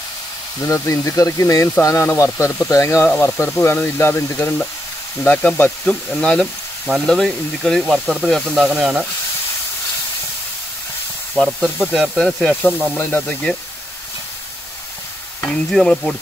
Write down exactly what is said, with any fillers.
ഇതിനകത്ത് ഇഞ്ചിക്കറിക്ക് മെയിൻ സാധനമാണ് വറുത്തരപ്പ്. തേങ്ങ വറുത്തരപ്പ് വേണം, ഇല്ലാതെ ഇഞ്ചിക്കറി ഉണ്ടാക്കാൻ പറ്റും. എന്നാലും നല്ലത് ഇഞ്ചിക്കറി വറുത്തരപ്പ് ചേർത്തുണ്ടാക്കുന്നതാണ്. വറുത്തരപ്പ് ചേർത്തതിന് ശേഷം നമ്മളതിൻ്റെ അകത്തേക്ക് ഇഞ്ചി നമ്മൾ പൊടി